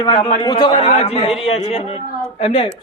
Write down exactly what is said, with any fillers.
area છે એમને